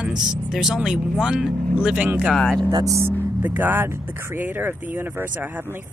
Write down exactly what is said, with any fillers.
There's only one living God. That's the God, the creator of the universe, our Heavenly